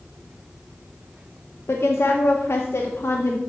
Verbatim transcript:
But Gonzaga pressed it upon him